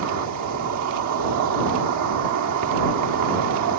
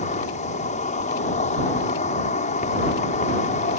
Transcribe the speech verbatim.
(no speech)